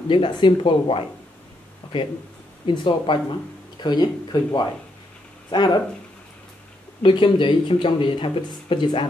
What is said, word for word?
nhưng đã simple white ok install patch mà khơi nhé khơi white ra đó đôi khi vậy khi trong thì thay bất bất gì ra